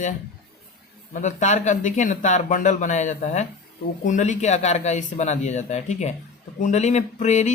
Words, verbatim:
मतलब तार का देखिए ना, तार बंडल बनाया जाता है तो वो कुंडली के आकार का इससे बना दिया जाता है। ठीक है, तो कुंडली में प्रेरित